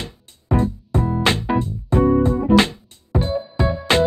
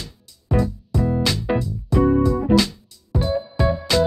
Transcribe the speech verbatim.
(no speech)